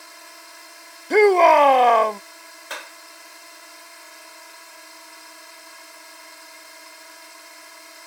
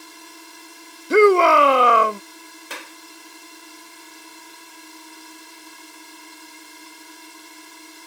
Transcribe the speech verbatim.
to uh,